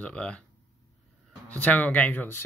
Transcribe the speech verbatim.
up there. So tell me what games you want to see.